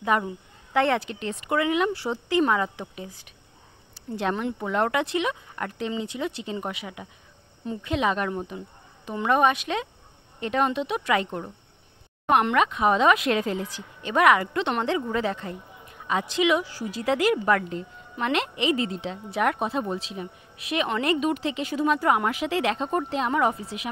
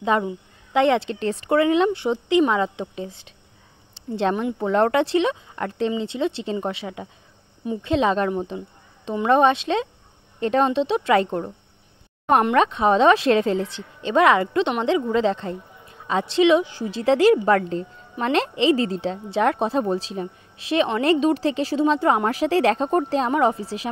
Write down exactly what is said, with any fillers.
দারুণ। তাই আজকে টেস্ট করে নিলাম, সত্যি মারাত্মক টেস্ট। যেমন পোলাওটা ছিল আর তেমনি ছিল চিকেন কষাটা, মুখে লাগার মতন। তোমরাও আসলে এটা অন্তত ট্রাই করো। তো আমরা খাওয়া দাওয়া সেরে ফেলেছি, এবার আরেকটু তোমাদের ঘুরে দেখাই। আজ ছিল সুজিতাদির বার্থডে, মানে এই দিদিটা যার কথা বলছিলাম। সে অনেক দূর থেকে শুধুমাত্র আমার সাথেই দেখা করতে আমার অফিসের সামনে